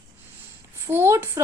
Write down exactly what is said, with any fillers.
Food from